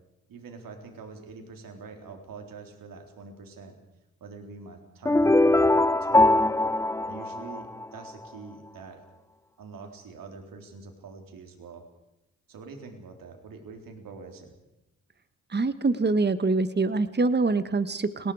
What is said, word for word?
even if I think I was eighty percent right, I'll apologize for that twenty percent, whether it be my time. And usually that's the key that unlocks the other person's apology as well. So what do you think about that? What do you, what do you think about what I said? I completely agree with you. I feel that when it comes to con-